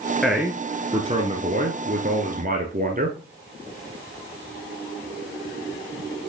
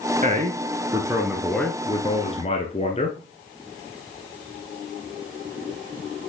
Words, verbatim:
"Hey," returned the boy, with all his might of wonder.